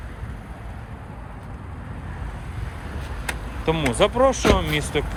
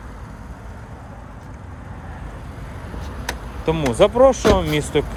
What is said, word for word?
Тому запрошую, місто